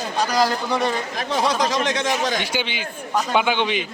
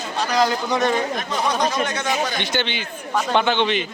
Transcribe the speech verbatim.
বিশটা পিস পাতাকপি।